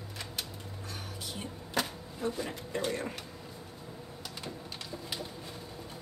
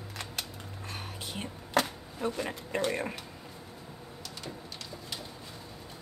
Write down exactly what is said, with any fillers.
I can't open it. There we go.